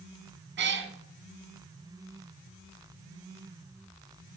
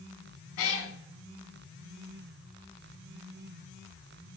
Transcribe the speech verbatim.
(no speech)